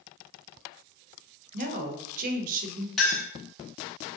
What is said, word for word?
No, James shouldn't.